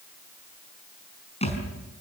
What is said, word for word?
(no speech)